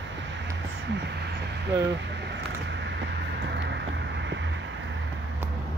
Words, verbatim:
Hello.